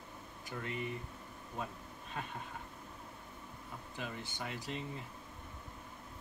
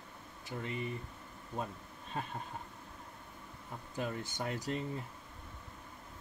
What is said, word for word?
three, one. After resizing